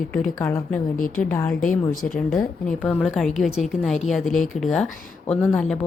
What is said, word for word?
ഇട്ടൊരു കളറിന് വേണ്ടിയിട്ട് ഡാൽഡയും ഒഴിച്ചിട്ടുണ്ട്. ഇനിയിപ്പോൾ നമ്മൾ കഴുകി വെച്ചിരിക്കുന്ന അരി അതിലേക്ക് ഇടുക. ഒന്ന് നല്ലപോലെ